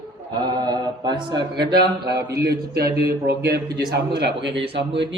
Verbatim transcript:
Uh, pasal kadang-kadang uh, bila kita ada program kerjasama lah, program kerjasama ni